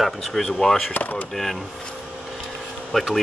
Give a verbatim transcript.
Tapping screws of washers plugged in. Like to leave